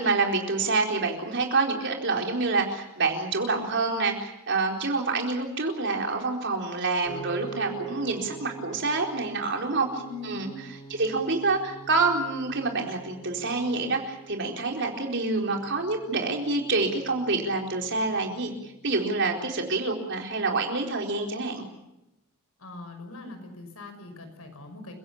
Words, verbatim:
Mà làm việc từ xa thì bạn cũng thấy có những cái ích lợi giống như là bạn chủ động hơn nè, ờ, chứ hông phải như lúc trước là ở văn phòng làm rồi lúc nào cũng nhìn sắc mặt của sếp này nọ, đúng hông? Ừm, vậy thì không biết á, có, ưm, khi mà bạn làm việc từ xa như vậy đó, thì bạn thấy là cái điều mà khó nhất để duy trì cái công việc làm từ xa là gì? Ví dụ như là cái sự kỷ luật nè, hay là quản lý thời gian chẳng hạn? Ờ, đúng là làm việc từ xa thì cần phải có một cái